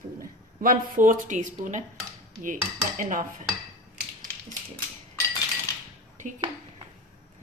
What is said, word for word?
Spoon है, one fourth tea spoon है, ये इतना इनफ है इसके लिए। ठीक है,